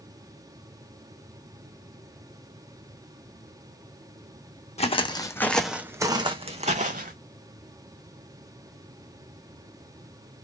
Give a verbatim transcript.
(no speech)